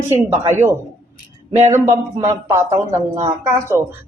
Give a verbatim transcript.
Sin ba kayo? Meron bang magpataw ng uh, kaso?